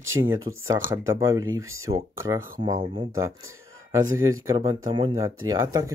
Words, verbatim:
Печенье тут сахар добавили и все. Крахмал, ну да. Разогреть карбонат аммония натрия. А так